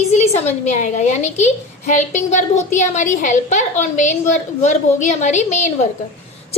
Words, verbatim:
Easily समझ में आएगा। यानी कि हेल्पिंग वर्ब होती है हमारी हेल्पर और मेन वर्ब होगी हमारी मेन वर्कर।